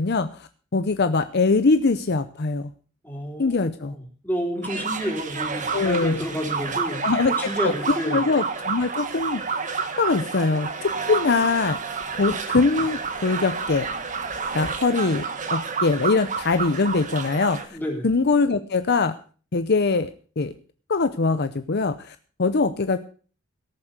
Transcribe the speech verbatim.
요 거기가 막 애리듯이 아파요. 신기하죠? 어. 너 엄청 신기해요. 병원에 들어가신 거지? 신기하네. 그래서 정말 쪼끔 효과가 있어요. 특히나 그 근 골격계, 그러니까 허리, 어깨 뭐 이런 다리 이런 데 있잖아요. 네. 근골격계가 되게 이렇게 효과가 좋아 가지고요. 저도 어깨가